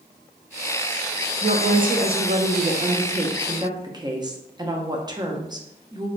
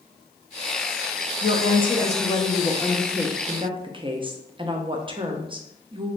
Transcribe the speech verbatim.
You'll answer as to whether you will undertake to conduct the case, and on what terms. You will